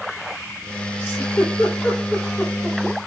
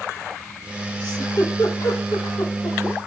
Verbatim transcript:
(no speech)